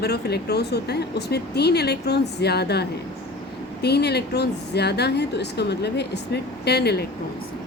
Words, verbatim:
Number of electrons होता है उसमें तीन इलेक्ट्रॉन ज़्यादा हैं, तीन इलेक्ट्रॉन ज़्यादा हैं तो इसका मतलब है इसमें टेन इलेक्ट्रॉन्स हैं।